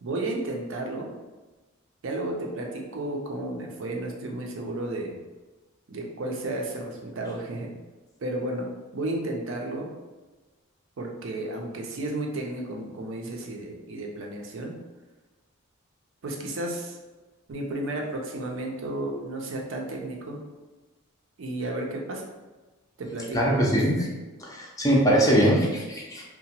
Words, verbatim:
Voy a intentarlo. Ya luego te platico cómo me fue. No estoy muy seguro de, de cuál sea ese resultado. jeje. Pero bueno, voy a intentarlo porque aunque sí es muy técnico, como dices, y de, y de planeación, pues quizás mi primer aproximamiento no sea tan técnico y a ver qué pasa. Te platico. Claro que sí. Sí, me parece bien.